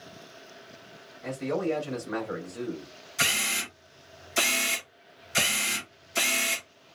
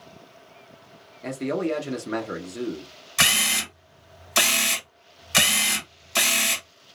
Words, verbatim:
As the oleaginous matter exudes,